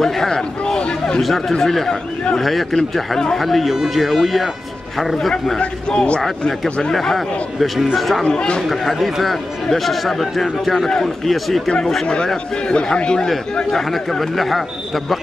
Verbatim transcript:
والحال وزارة الفلاحة والهياكل نتاعها المحلية والجهوية حرضتنا ووعدتنا كفلاحة باش نستعملوا الطرق الحديثة باش الصابة تاعنا تكون قياسية كما الموسم هذايا، والحمد لله احنا كفلاحة طبقنا